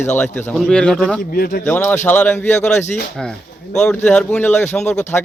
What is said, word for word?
জ্বালাইতেছে। যেমন আমার শালার আমি বিয়ে করাইছি, পরবর্তীতে হার বুইনের লাগে সম্পর্ক থাকে